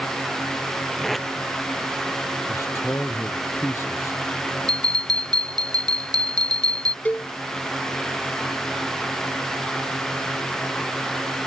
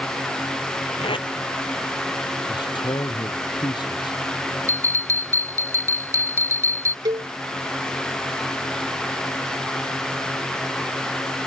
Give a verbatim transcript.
Told her pieces.